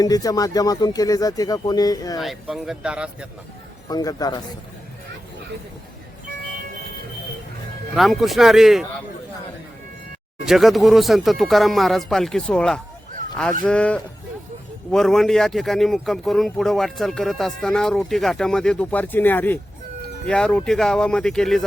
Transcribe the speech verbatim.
मेंढीच्या माध्यमातून केले जाते का कोणी पंगतदार असतात ना? पंगतदार असतात. रामकृष्ण हरी. जगद्गुरु संत तुकाराम महाराज पालखी सोहळा आज वरवंड या ठिकाणी मुक्काम करून पुढे वाटचाल करत असताना रोटी घाटामध्ये दुपारची न्याहारी या रोटी गावामध्ये केली